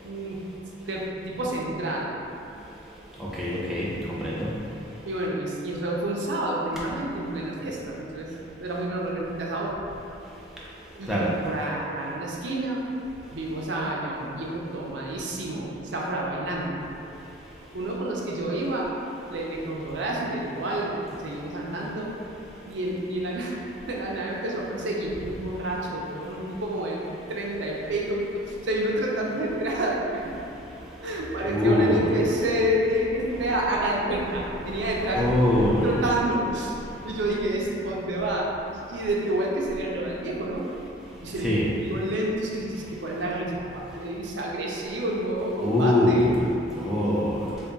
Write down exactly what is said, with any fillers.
tipo central. Ok, ok, comprendo. Y bueno, pues, y eso fue un sábado, precisamente, en plena fiesta, entonces era muy normal en casa ahora. Claro. Para una esquina, vimos a mi amigo tomadísimo, estaba bailando. Uno con los que yo iba, le contó gracias, le dijo algo, seguimos andando, y en la nave empezó a perseguir un borracho, un tipo como de treinta y pico, se vino tratando de entrar. Parecía una niña que se tenía detrás, trotando. Y yo dije, ¿dónde va? Y de igual que sería lo del tiempo, ¿no? Sí. Y con lentes, que es agresivo, ¿no? Combate.